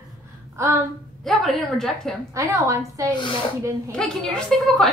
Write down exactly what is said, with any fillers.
Um, yeah, but I didn't reject him. I know, I'm saying that he didn't hate me. Okay, can you just think of a question?